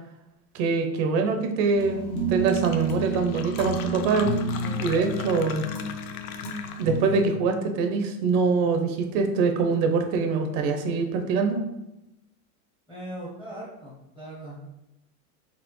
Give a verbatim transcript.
Qué, qué bueno que te tengas esa memoria tan bonita con tu papá. Y de hecho, después de que jugaste tenis, ¿no dijiste esto es como un deporte que me gustaría seguir practicando? Me gustaba harto, la verdad.